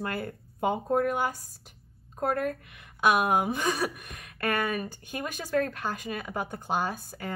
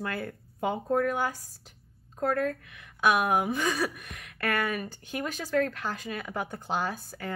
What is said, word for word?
my fall quarter last quarter, um, and he was just very passionate about the class, and